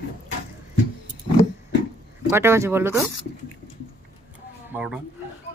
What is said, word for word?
কয়টা বাজে বলো তো? বারোটা।